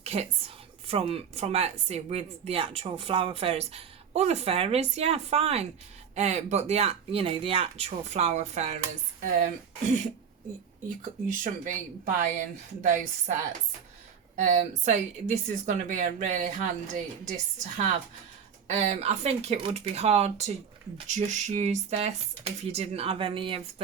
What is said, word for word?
kits from from Etsy with the actual flower fairies. Other fairies, yeah, fine. Uh, but the you know the actual flower fairies, um, you you shouldn't be buying those sets. Um, so this is going to be a really handy disc to have. Um, I think it would be hard to just use this if you didn't have any of the